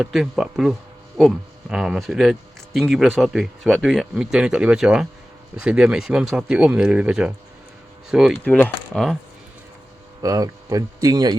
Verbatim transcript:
seratus empat puluh ohm. Ha, maksud dia tinggi pada seratus. Sebab tu meter ni tak boleh baca. Ha. Sebab dia maksimum seratus ohm dia boleh baca. So itulah ha, uh, pentingnya